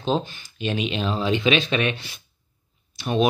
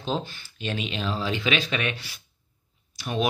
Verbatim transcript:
को यानी रिफ्रेश करें, वो